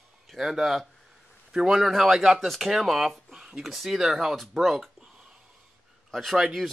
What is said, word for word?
And uh, if you're wondering how I got this cam off, you can see there how it's broke. I tried using